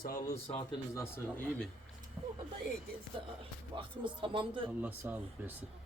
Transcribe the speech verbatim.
Sağlığınız, saatiniz nasıl? İyi mi? O da iyi. Vaktimiz tamamdı. Allah sağlık versin.